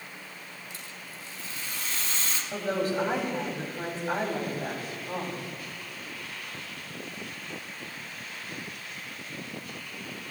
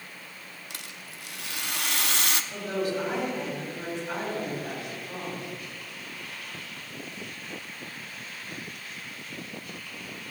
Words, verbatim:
Of those I had, the friends I loved best. Oh.